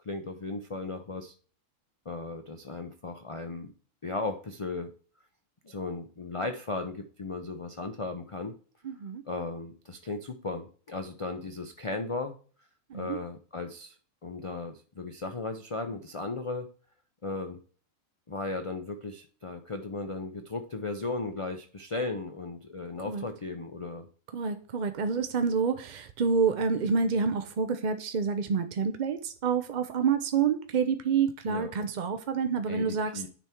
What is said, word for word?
Klingt auf jeden Fall nach was, äh, das einfach einem, ja, auch bisschen so 'n Leitfaden gibt, wie man so was handhaben kann. Mhm. Ähm, das klingt super. Also, dann dieses Canva, Mhm. äh, als um da wirklich Sachen reinzuschreiben. Und das andere, ähm, war ja dann wirklich da könnte man dann gedruckte Versionen gleich bestellen und, äh, in Auftrag Korrekt. geben oder Korrekt, korrekt. Also, es ist dann so, du ähm, ich meine, die haben auch vorgefertigte, sage ich mal, Templates auf auf Amazon, KDP. Klar, Ja. kannst du auch verwenden, aber wenn du sagst KDP.